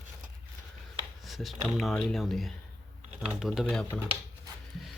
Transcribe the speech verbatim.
System ਨਾਲ ਹੀ ਲਿਆਉਂਦੇ ਆ। ਨਾਲ ਦੁੱਧ ਪਿਆ ਆਪਣਾ।